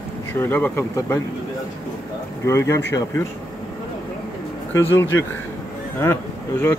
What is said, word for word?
Şöyle bakalım. Tabii ben gölgem şey yapıyor. Kızılcık. Heh, özel